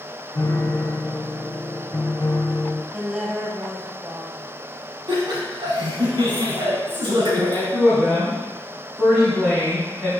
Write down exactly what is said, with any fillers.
The letter was gone. Two of them, Ferdy Blaine and